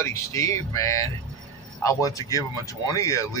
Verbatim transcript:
Steve, man, I went to give him a twenty at least.